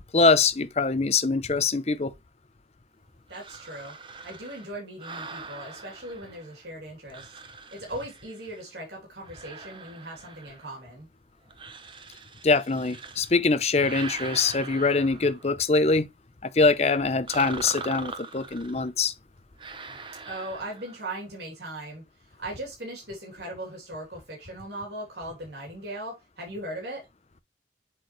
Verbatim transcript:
Plus, you'd probably meet some interesting people. That's true. I do enjoy meeting new people, especially when there's a shared interest. It's always easier to strike up a conversation when you have something in common. Definitely. Speaking of shared interests, have you read any good books lately? I feel like I haven't had time to sit down with a book in months. Oh, I've been trying to make time. I just finished this incredible historical fictional novel called The Nightingale. Have you heard of it?